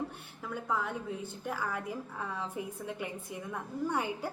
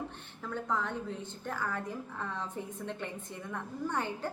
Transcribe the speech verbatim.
നമ്മൾ പാൽ ഉപയോഗിച്ചിട്ട് ആദ്യം ഫേസ് ഒന്ന് ക്ലെൻസ് ചെയ്ത് നന്നായിട്ട്